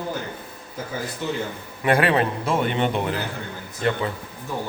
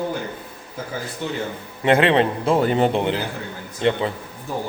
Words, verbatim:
Доларів така історія. Не гривень, долар, іменно доларів. Не гривень. Це Я понял. Долар.